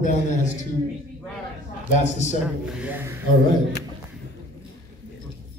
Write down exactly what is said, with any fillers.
Brown has two. That's the second one. All right.